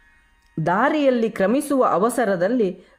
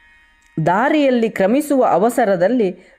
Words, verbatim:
ದಾರಿಯಲ್ಲಿ ಕ್ರಮಿಸುವ ಅವಸರದಲ್ಲಿ